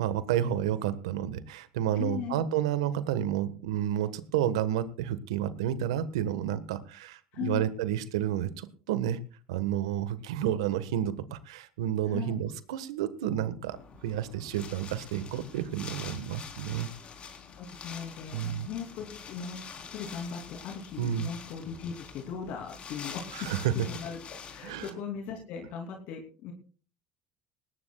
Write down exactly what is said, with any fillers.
まあ、若い方が良かったので、でも、あえの、パートえ。ナーの方にも、うん、もうちょっと頑張って腹筋割ってみたらっていうのもなんか言われはい。たりしてるので、ちょっとね、あの、腹筋ローラーの頻度とか、運動のはい。頻度を少しずつなんか増やして習慣化していこうっていう風に思いますね。そうですね。で、あのうん。ね、少しね、一人頑張ってある日ね、うん。こうリピートしてどうだっていうのを見てもらうと、そこを目指して頑張って、うん